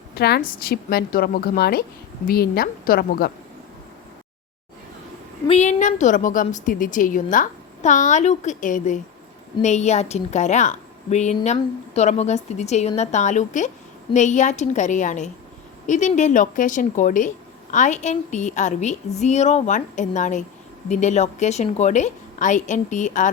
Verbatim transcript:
Transhipment തുറമുഖമാണ് Vietnam തുറമുഖം. Vietnam തുറമുഖം സ്ഥിതി ചെയ്യുന്ന താലൂക്ക് ഏത്? നെയ്യാറ്റിൻകര. വിയറ്റ്നാം തുറമുഖം സ്ഥിതി ചെയ്യുന്ന താലൂക്ക് നെയ്യാറ്റിൻകരയാണ്. ഇതിൻ്റെ location code I N T R V zero one എന്നാണ്. ഇതിൻ്റെ location code I N T R